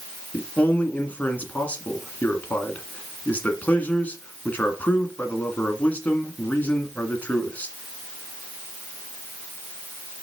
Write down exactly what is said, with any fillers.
The only inference possible, he replied, is that pleasures which are approved by the lover of wisdom and reason are the truest.